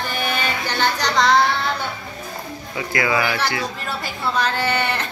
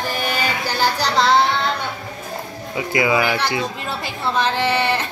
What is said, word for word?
ပြန်လာကြပါလို့ဟုတ်ကဲ့ပါကျေးဇူးပြီးတော့ဖိတ်ခေါ်ပါတယ်